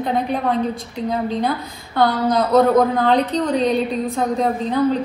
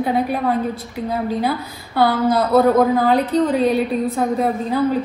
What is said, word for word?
கணக்கில் வாங்கி வச்சுக்கிட்டிங்க அப்படின்னா ஒரு ஒரு நாளைக்கு ஒரு ஏழு எட்டு யூஸ் ஆகுது அப்படின்னா உங்களுக்கு